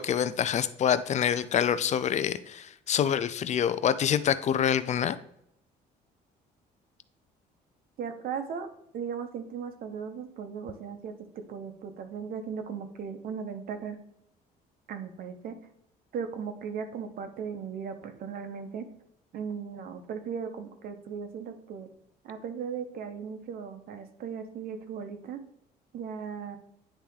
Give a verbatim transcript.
¿qué ventajas pueda tener el calor sobre, sobre el frío? ¿O a ti se te ocurre alguna? Si acaso, digamos que en climas calurosos, pues luego se dan ciertos tipos de frutas, vendría siendo como que una ventaja, a mi parecer, pero como que ya como parte de mi vida personalmente, mm, no, prefiero como que el frío, siento que a pesar de que hay mucho, o sea, estoy así hecho bolita, ya